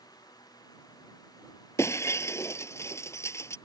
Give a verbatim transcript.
(no speech)